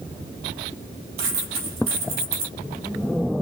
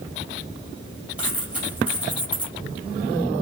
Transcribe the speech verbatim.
(no speech)